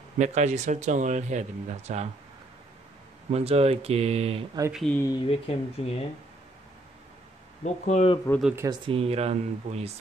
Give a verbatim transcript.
몇 가지 설정을 해야 됩니다. 자, 먼저 이렇게 아이피 웹캠 중에 로컬 브로드캐스팅이라는 부분이 있습니다.